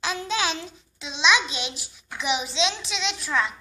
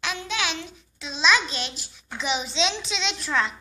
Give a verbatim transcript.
and then the luggage goes into the truck.